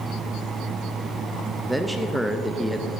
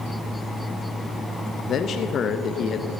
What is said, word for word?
Then she heard that he had